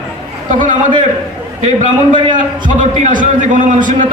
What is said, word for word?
তখন আমাদের এই ব্রাহ্মণবাড়িয়া সদর তিন আসনের যে গণমানুষের নেতা